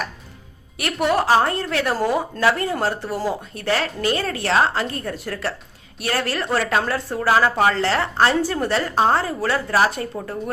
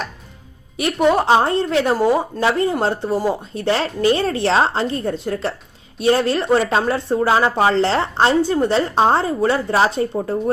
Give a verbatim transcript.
இப்போ ஆயுர்வேதமோ நவீன மருத்துவமோ இத நேரடியா அங்கீகரிச்சிருக்கு. இரவில் ஒரு டம்ளர் சூடான பால்ல அஞ்சு முதல் ஆறு உலர் திராட்சை போட்டு